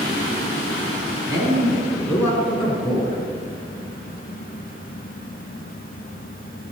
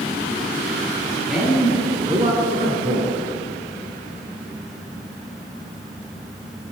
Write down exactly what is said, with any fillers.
and do up the